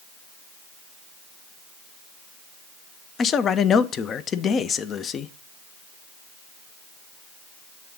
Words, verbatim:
"I shall write a note to her today," said Lucy.